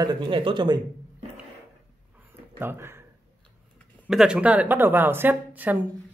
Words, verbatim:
được những ngày tốt cho mình. Đó. Bây giờ chúng ta lại bắt đầu vào xét xem